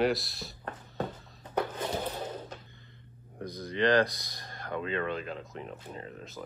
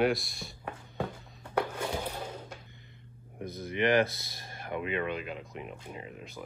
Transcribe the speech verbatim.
This, this is yes. Oh, we really got to clean up in here. There's like